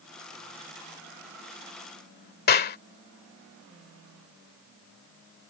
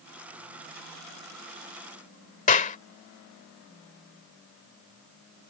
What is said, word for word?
(no speech)